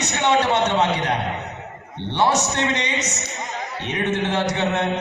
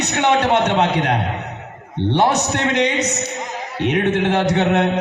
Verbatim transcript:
ಮಾತ್ರ ಬಾಕಿದೆ. Last time ಎರಡು ದಿನದ